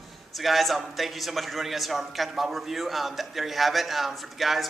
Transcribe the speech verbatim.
So guys, um, thank you so much for joining us here on Captain Marvel Review. Um, that, there you have it um, for the guys.